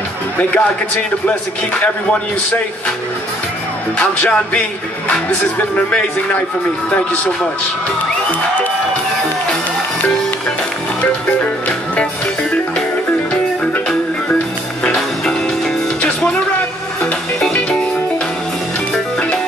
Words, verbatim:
May God continue to bless and keep every one of you safe. I'm John B. This has been an amazing night for me. Thank you so much. Just wanna rap.